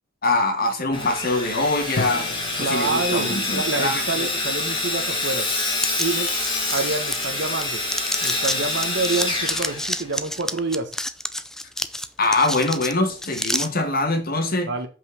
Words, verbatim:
a, a hacer un paseo de olla, o si le gusta Claro, mucho la, el la gente sale, trato. sale muy pilas afuera. Y me, Adrián, me están llamando. Me están llamando, Adrián. ¿Qué te parece si te llamo en cuatro días? Ah, bueno, bueno, seguimos charlando entonces. Vale.